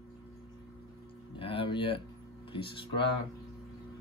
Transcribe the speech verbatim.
If you haven't yet, please subscribe.